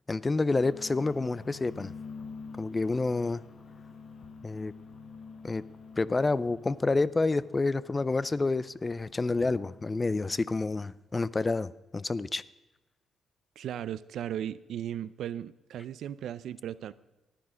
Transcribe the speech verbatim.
Entiendo que la arepa se come como una especie de pan. Como que uno eh, eh, prepara o compra arepa y después la forma de comérselo es, es echándole algo al medio, así como un, un empanado, un sándwich. Claro, claro, y, y pues casi siempre así, pero también.